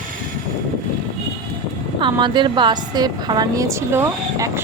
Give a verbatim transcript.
আমাদের বাসে ভাড়া নিয়েছিল একশো